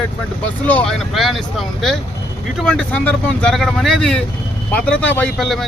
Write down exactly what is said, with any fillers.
బస్సులో ఆయన ప్రయాణిస్తూ ఉంటే ఇటువంటి సందర్భం జరగడం అనేది భద్రతా వైఫల్యం.